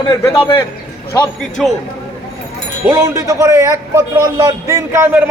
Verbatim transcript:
ভেদাভেদ সবকিছু ভুলুণ্ঠিত করে একমাত্র আল্লাহর দ্বীন কায়েমের